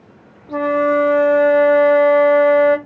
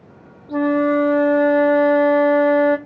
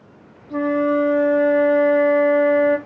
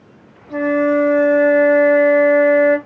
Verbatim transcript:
(no speech)